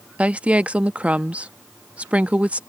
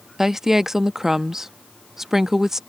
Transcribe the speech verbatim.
Place the eggs on the crumbs, sprinkle with